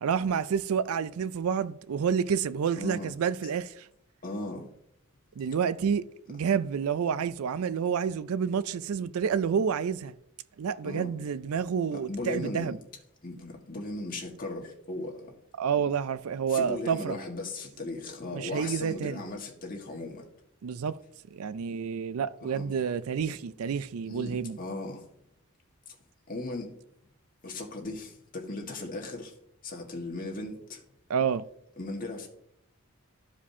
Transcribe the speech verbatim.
راح مع سيس وقع الاتنين في بعض وهو اللي كسب، هو اللي طلع كسبان في الاخر. اه دلوقتي جاب اللي هو عايزه وعمل اللي هو عايزه وجاب الماتش لسيس بالطريقه اللي هو عايزها. لا بجد دماغه تتعب بالذهب. بول هيمن مش هيتكرر، هو اه والله عارف هو طفره واحد بس في التاريخ، مش هيجي زي تاني اعمال في التاريخ عموما بالظبط يعني. لا بجد آه. تاريخي تاريخي بول هيمن. اه عموما الفقره دي تكملتها في الاخر ساعه المين ايفنت اه لما نجي